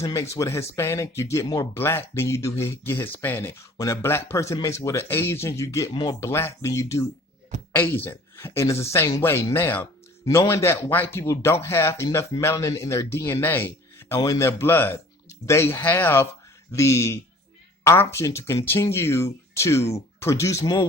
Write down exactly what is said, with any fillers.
mix with a Hispanic, you get more black than you do get Hispanic. When a black person mixes with an Asian, you get more black than you do Asian. And it's the same way now. Knowing that white people don't have enough melanin in their D N A or in their blood, they have the option to continue to produce more